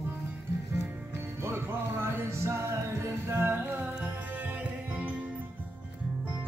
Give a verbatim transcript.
Gonna crawl right inside and die.